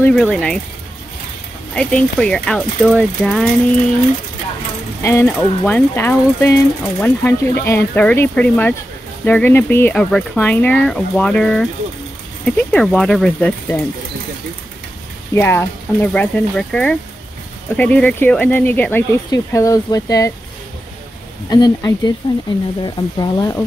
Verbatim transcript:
Really, really nice. I think for your outdoor dining, and one thousand one hundred thirty pretty much. They're going to be a recliner, a water, I think they're water resistant. Yeah, on the resin wicker. Okay, these are cute. And then you get like these two pillows with it. And then I did find another umbrella over